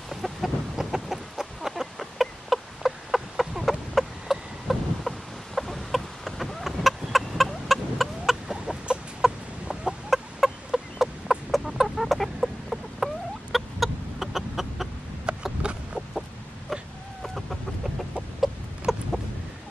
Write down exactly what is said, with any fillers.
(no speech)